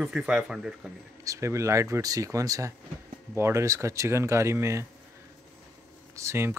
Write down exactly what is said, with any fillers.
Fifty five hundred का मिले। इस पर भी लाइट वेट सीक्वेंस है, बॉर्डर इसका चिकनकारी में है, सेम